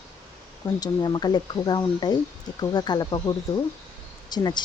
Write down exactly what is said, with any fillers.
కొంచెం ఎముకలు ఎక్కువగా ఉంటాయి, ఎక్కువగా కలపకూడదు. చిన్న